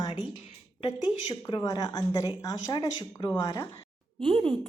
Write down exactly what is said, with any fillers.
ಮಾಡಿ ಪ್ರತಿ ಶುಕ್ರವಾರ ಅಂದರೆ ಆಷಾಢ ಶುಕ್ರವಾರ ಈ ರೀತಿ